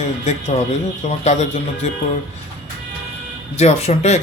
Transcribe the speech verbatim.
দেখতে হবে তোমার কাজের জন্য যে যে অপশনটা